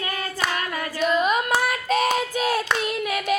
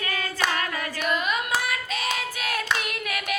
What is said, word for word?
ચાલજો માટે ચેતીને